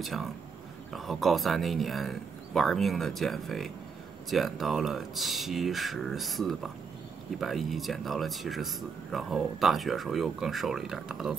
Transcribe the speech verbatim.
强，然后高三那年玩命的减肥，减到了七十四吧，一百一减到了七十四，然后大学的时候又更瘦了一点，达到